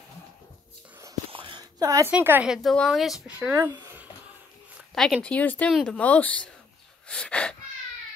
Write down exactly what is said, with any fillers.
So I think I hid the longest for sure. I confused him the most.